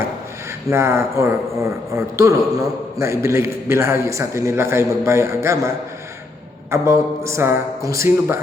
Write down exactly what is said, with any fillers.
na or or or turo no na ibinig binahagi sa atin ni Lakay Magbaya Agama about sa kung sino ba